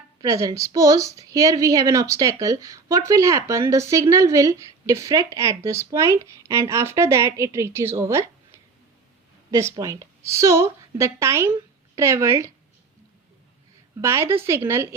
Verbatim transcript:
present. Suppose here we have an obstacle. What will happen? The signal will diffract at this point and after that it reaches over this point. So the time traveled by the signal